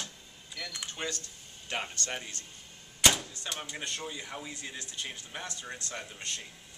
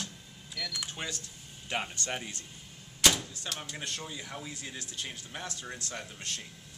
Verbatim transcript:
in, twist, done. It's that easy. This time I'm going to show you how easy it is to change the master inside the machine.